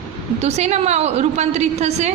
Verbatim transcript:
તો શેનામાં રૂપાંતરિત થશે?